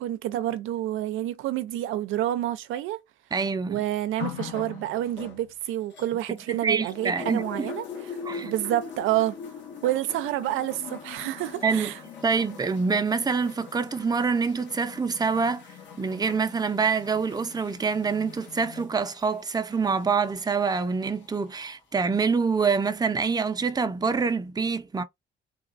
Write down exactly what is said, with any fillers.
يكون كده برضو يعني كوميدي او دراما شوية. ايوه. ونعمل فشار بقى ونجيب بيبسي وكل واحد فينا بيبقى جايب حاجة العيلة. معينة. بالظبط اه. والسهرة بقى للصبح. حلو. طيب ب- مثلا فكرتوا في مرة ان انتوا تسافروا سوا، من غير مثلا بقى جو الأسرة والكلام ده، ان انتوا تسافروا كأصحاب، تسافروا مع بعض سوا، او ان انتوا تعملوا مثلا اي أنشطة بره البيت مع